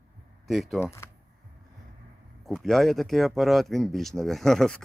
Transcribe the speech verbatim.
тих, хто купляє такий апарат, він більш, мабуть, розкаже.